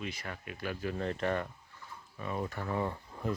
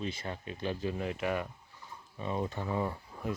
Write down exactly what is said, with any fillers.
পুঁই শাক এগুলোর জন্য এটা ওঠানো হয়েছে।